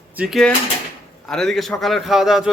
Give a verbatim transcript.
chicken আর এদিকে সকালের খাওয়া দাওয়া